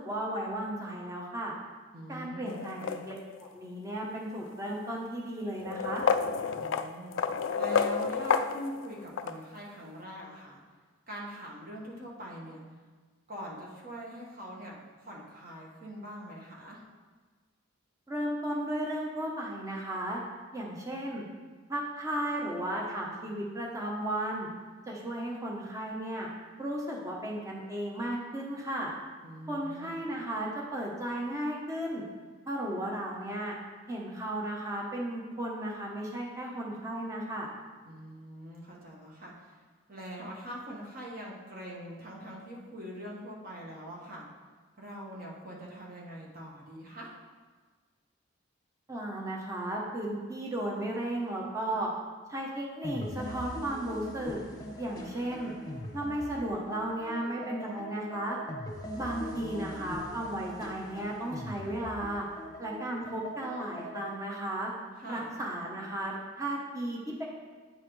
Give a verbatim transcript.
ว่าไว้วางใจแล้วค่ะการเปลี่ยนแปลงในแบบนี้เนี่ยเป็นจุดเริ่มต้นที่ดีเลยนะคะแล้วถ้าคุณคุยกับคนไข้ครั้งแรกค่ะการถามเรื่องทั่วๆไปเนี่ยก่อนจะช่วยให้เขาเนี่ยผ่อนคลายขึ้นบ้างไหมคะเริ่มต้นด้วยเรื่องทั่วไปนะคะอย่างเช่นทักทายหรือว่าถามชีวิตประจำวันจะช่วยให้คนไข้เนี่ยรู้สึกว่าเป็นกันเองมากขึ้นค่ะคนไข้นะคะจะเปิดใจง่ายขึ้นถ้ารู้ว่าเราเนี่ยเห็นเขานะคะเป็นคนนะคะไม่ใช่แค่คนไข้นะคะอืมเข้าใจแล้วค่ะแล้วถ้าคนไข้ยังเกรงทั้งทั้งที่คุยเรื่องทั่วไปแล้วอะค่ะเราเนี่ยควรจะทำยังไงต่อดีคะปลานะคะพื้นที่โดยไม่เร่งแล้วก็ใช้เทคนิคสะท้อนความรู้สึกอย่างเช่นถ้าไม่สะดวกเล่าเนี่ยไม่เป็นไรนะคะบางทีนะคะความไว้ใจเนี่ยต้องใช้เวลาและการพบกันหลายครั้งนะคะรักษานะคะท่าทีที่เป็น